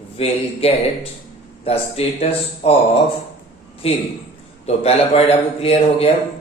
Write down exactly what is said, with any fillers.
will get the status of theory। तो पहला point आपको क्लियर हो गया।